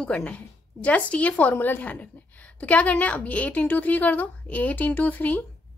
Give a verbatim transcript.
करना है, जस्ट ये फॉर्मूला ध्यान रखना है। तो क्या करना है, अब ये एट इंटू थ्री कर दो, एट इंटू थ्री